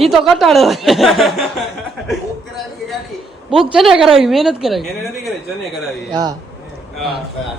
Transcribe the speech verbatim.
ઈ તો કટાળો બુક કરાવી ગાડી બુક ચને કરાવી મહેનત કરાવી એને નથી કરાવી ચને કરાવી હા હા